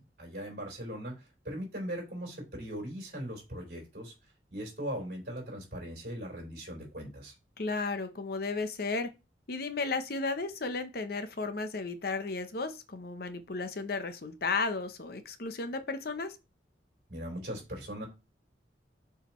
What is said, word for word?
allá en Barcelona, permiten ver cómo se priorizan los proyectos y esto aumenta la transparencia y la rendición de cuentas. Claro, como debe ser. Y dime, ¿las ciudades suelen tener formas de evitar riesgos como manipulación de resultados o exclusión de personas? Mira, muchas personas